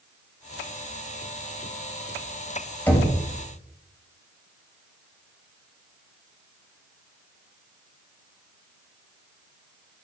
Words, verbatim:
(no speech)